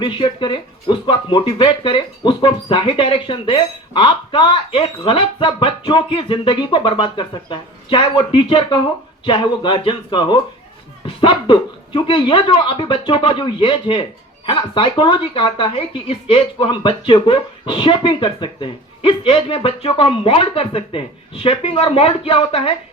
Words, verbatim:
Appreciate करें, उसको आप मोटिवेट करें, उसको आप सही डायरेक्शन दे। आपका एक गलत सा बच्चों की जिंदगी को बर्बाद कर सकता है, चाहे वो टीचर का हो, चाहे वो गार्जियंस का हो, सब दुख। क्योंकि ये जो अभी बच्चों का जो एज है है ना, साइकोलॉजी कहता है कि इस एज को हम बच्चे को शेपिंग कर सकते हैं, इस एज में बच्चों को हम मोल्ड कर सकते हैं। शेपिंग और मोल्ड क्या होता है?